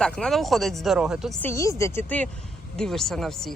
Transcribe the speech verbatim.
Так, треба уходити з дороги. Тут всі їздять і ти дивишся на всіх.